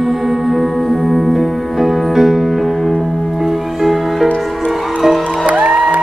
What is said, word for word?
(no speech)